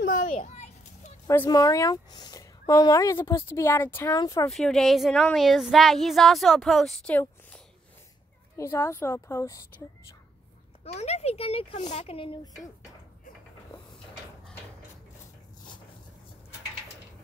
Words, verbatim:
Mario. Where's Mario? Well, Mario's supposed to be out of town for a few days, and not only is that, he's also supposed to. He's also supposed to. I wonder if he's going to come back in a new suit.